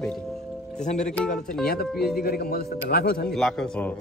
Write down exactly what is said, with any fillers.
भेटे त्यसमा मेरो केही गर्नु छैन। यहाँ त पिएचडी गरेको म जस्तो त लाखौँ छन् नि। लाखौँ